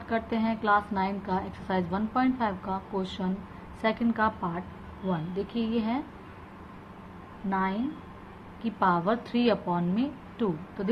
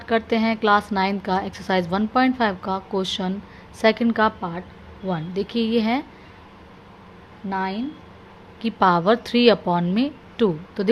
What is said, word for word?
करते हैं class nine का एक्सरसाइज वन पॉइंट फाइव का क्वेश्चन सेकंड का पार्ट वन। देखिए ये है नाइन की पावर थ्री अपॉन में टू। तो